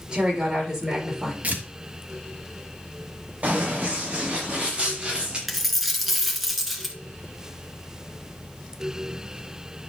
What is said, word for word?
Terry got out his magnifying.